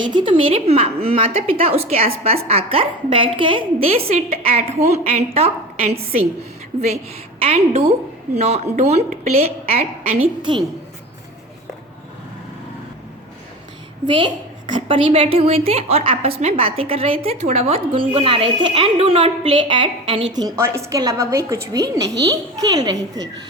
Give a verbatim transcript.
थी तो मेरे मा, माता पिता उसके आसपास आकर बैठ गए। They sit at home and talk and Singh way and do no don't play at any thing. वे घर पर ही बैठे हुए थे और आपस में बातें कर रहे थे, थोड़ा बहुत गुनगुना रहे थे। And do not play at any thing, और इसके अलावा वे कुछ भी नहीं खेल रहे थे।